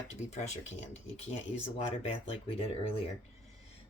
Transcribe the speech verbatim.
have to be pressure canned. You can't use the water bath like we did earlier.